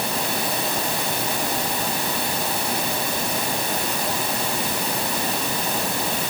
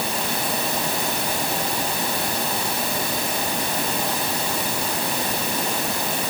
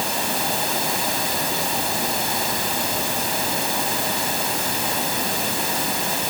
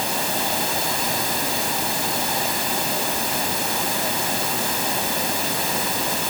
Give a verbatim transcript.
(no speech)